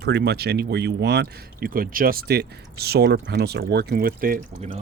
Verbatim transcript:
pretty much anywhere you want. You could adjust it. Solar panels are working with it. We're gonna